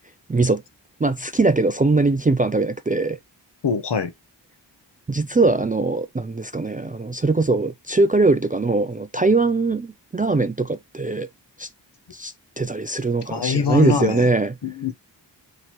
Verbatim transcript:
味噌。まあ好きだけどそんなに頻繁に食べなくて、お、はい。実はあの、なんですかね、あの、それこそ中華料理とかの、あの台湾ラーメンとかって知知ってたりするのかもしれ台湾ないですラーメン。よね。